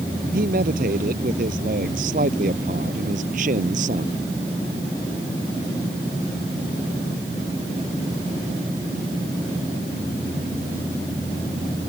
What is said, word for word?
He meditated with his legs slightly apart and his chin sunk.